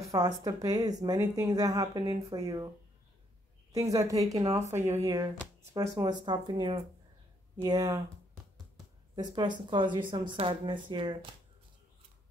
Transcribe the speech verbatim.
faster pace. Many things are happening for you. Things are taking off for you here. This person was stopping you. Yeah. This person caused you some sadness here.